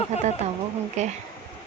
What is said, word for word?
Nakatatawa kung ke